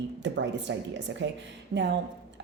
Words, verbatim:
the brightest ideas, okay? Now,